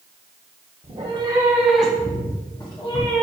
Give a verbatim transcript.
(no speech)